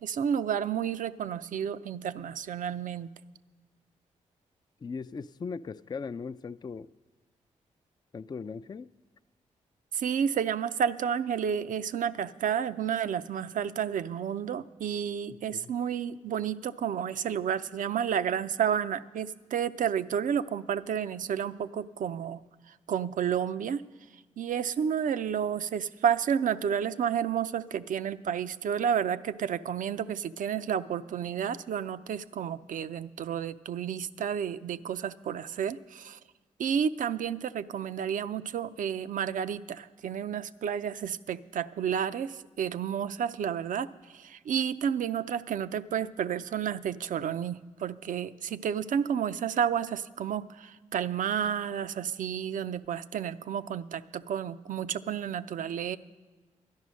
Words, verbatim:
Es un lugar muy reconocido internacionalmente. Y es, es una cascada, ¿no? El Salto, Salto del Ángel. Sí, se llama Salto Ángel, e- es una cascada, es una de las más altas del mundo y es Ujú. muy bonito como ese lugar, se llama la Gran Sabana. Este territorio lo comparte Venezuela un poco como con Colombia y es uno de los espacios naturales más hermosos que tiene el país. Yo la verdad que te recomiendo que si tienes la oportunidad lo anotes como que dentro de tu lista de, de cosas por hacer. Y también te recomendaría mucho eh, Margarita. Tiene unas playas espectaculares, hermosas, la verdad. Y también otras que no te puedes perder son las de Choroní, porque si te gustan como esas aguas así como calmadas, así donde puedas tener como contacto con mucho con la naturaleza